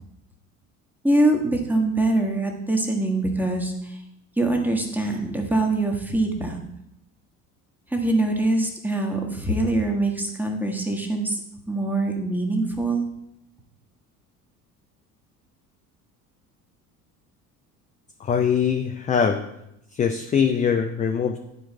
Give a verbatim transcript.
You become better at listening because you understand the value of feedback. Have you noticed how failure makes conversations more meaningful? I have, because failure removed